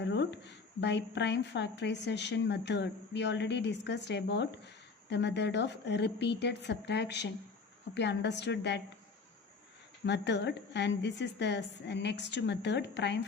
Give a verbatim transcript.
root by prime factorization method. We already discussed about the method of repeated subtraction. Hope you understood that method, and this is the next method, prime